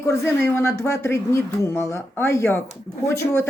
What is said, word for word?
Корзиною вона два-три дні думала, а як, хочу отак.